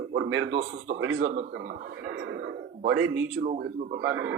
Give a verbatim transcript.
और मेरे दोस्तों से तो हरगिज़ मत करना, बड़े नीच लोग हैं, तुम्हें पता नहीं।